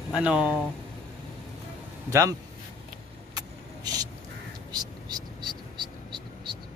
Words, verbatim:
Ano? Jump.